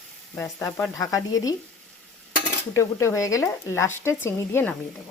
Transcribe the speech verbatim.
ব্যাস, তারপর ঢাকা দিয়ে দিই। ফুটে ফুটে হয়ে গেলে লাস্টে চিনি দিয়ে নামিয়ে দেবো।